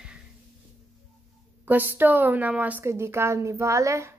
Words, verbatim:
Questo è una maschera di carnevale